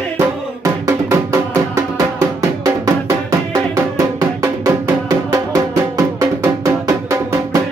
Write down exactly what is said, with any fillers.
(no speech)